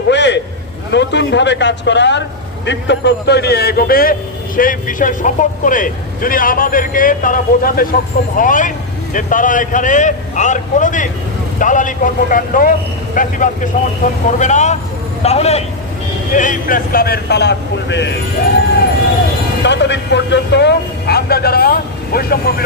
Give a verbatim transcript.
হয়ে নতুন ভাবে কাজ করার দীপ্ত প্রত্যয় নিয়ে এগোবে, সেই বিষয় শপথ করে যদি আমাদেরকে তারা বোঝাতে সক্ষম হয় যে তারা এখানে আর কোনোদিন দালালি কর্মকাণ্ড ফ্যাসিবাদকে সমর্থন করবে না, তাহলেই এই প্রেস ক্লাবের তালা খুলবে। ততদিন পর্যন্ত আমরা যারা বৈষম্য